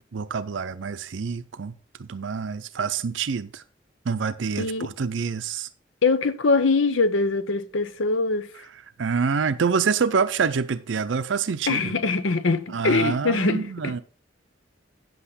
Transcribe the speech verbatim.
O vocabulário é mais rico, tudo mais, faz sentido. Não vai ter erro de E português. eu que corrijo das outras pessoas. Ah, então você é seu próprio chat G P T, agora faz sentido. Ah,